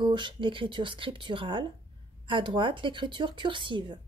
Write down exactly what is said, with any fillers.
À gauche, l'écriture scripturale, à droite, l'écriture cursive.